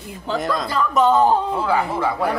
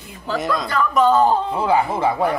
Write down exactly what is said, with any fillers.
我都讲无。好啦好啦，我。